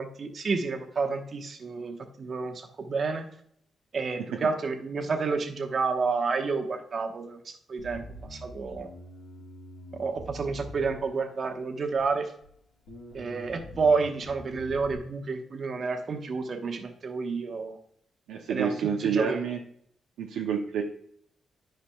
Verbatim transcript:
Tanti- Sì, sì, ne portava tantissimi, infatti mi voleva un sacco bene. E più che altro mi- mio fratello ci giocava e io lo guardavo per un sacco di tempo. Ho passato, ho, ho passato un sacco di tempo a guardarlo giocare. E, e poi diciamo che nelle ore buche in cui lui non era al computer mi ci mettevo io E se ed erano dovessi tutti giochi. consigliarmi un single play.